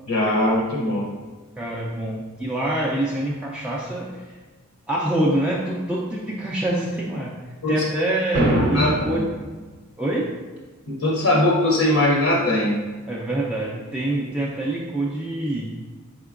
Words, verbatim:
Já, muito bom. Cara, bom. E lá eles vendem cachaça a rodo, né? Todo, todo tipo de cachaça tem lá. Tem até licor. Oi? Todo sabor que você imaginar tem. É verdade. Tem, tem até licor de